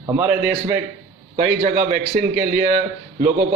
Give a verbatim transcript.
हमारे देश में कई जगह वैक्सीन के लिए लोगों को